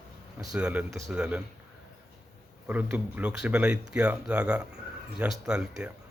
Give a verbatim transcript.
असं झालं तसं झालं. परंतु लोकसभेला इतक्या जागा जास्त आल्या त्या